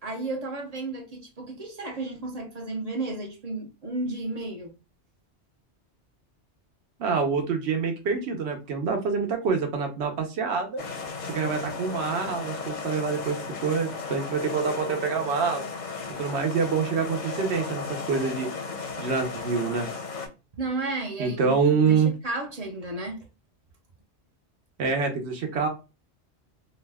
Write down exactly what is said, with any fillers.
Aí eu tava vendo aqui, tipo, o que, que será que a gente consegue fazer em Veneza? Tipo, em um dia e meio? Ah, o outro dia é meio que perdido, né? Porque não dá pra fazer muita coisa. Pra dar uma passeada, porque ele vai estar com mala, as coisas pra levar depois pro coisa. Então a gente vai ter que voltar pro hotel pegar mala e tudo mais. E é bom chegar com antecedência nessas coisas de, de navio, né? Não é? E aí Então, tem que fazer check-out ainda, né? é, tem que fazer check-out.